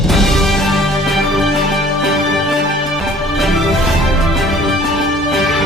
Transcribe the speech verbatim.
(no speech)